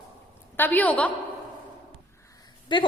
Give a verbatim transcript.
तब ये होगा। देखो